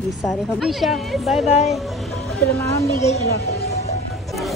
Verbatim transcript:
ये सारे हम बाय बाय। फिल्म भी गई।